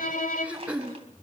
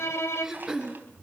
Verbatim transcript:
(no speech)